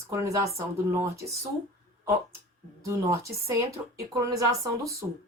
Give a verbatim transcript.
colonização do norte e sul, ó, do norte e centro e colonização do sul.